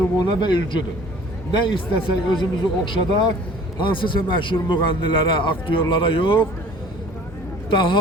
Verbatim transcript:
Nümunə və ülgüdür. Nə istəsək özümüzü oxşadaq, hansısa məşhur müğənnilərə, aktyorlara yox, daha